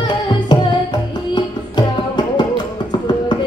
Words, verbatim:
(no speech)